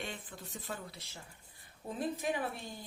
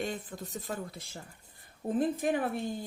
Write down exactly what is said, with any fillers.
ايه فوتوسيب فروه الشعر. ومين فينا ما بي